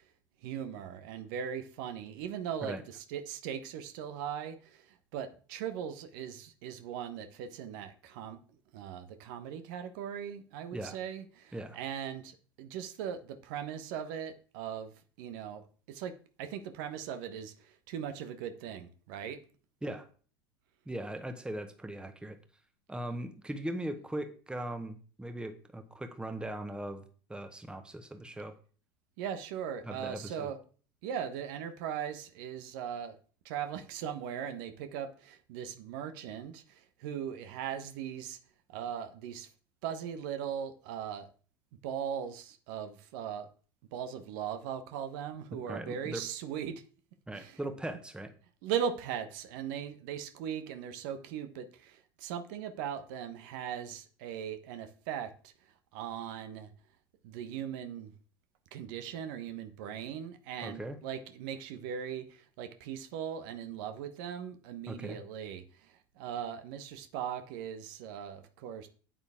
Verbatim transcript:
humor and very funny, even though like right. the st- stakes are still high. But Tribbles is is one that fits in that com uh, the comedy category, I would yeah. say. Yeah. And just the the premise of it, of you know, it's like I think the premise of it is too much of a good thing, right? Yeah, yeah, I'd say that's pretty accurate. Um, could you give me a quick, um, maybe a, a quick rundown of the synopsis of the show? Yeah, sure. Uh, so yeah, the Enterprise is uh, traveling somewhere, and they pick up this merchant who has these uh, these fuzzy little uh, balls of uh, balls of love, I'll call them, who are right. very They're, sweet. Right, little pets, right? Little pets, and they they squeak, and they're so cute. But something about them has a an effect on the human condition or human brain, and okay. like it makes you very like peaceful and in love with them immediately. Okay. Uh, Mister Spock is uh, of course